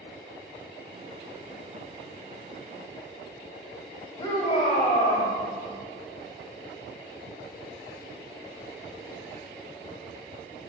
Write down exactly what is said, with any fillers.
(no speech)